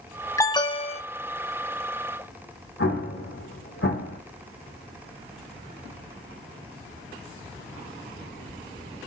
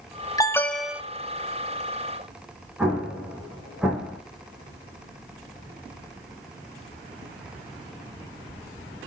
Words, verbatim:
(no speech)